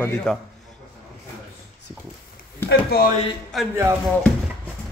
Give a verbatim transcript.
quantità. Sicuro. E poi andiamo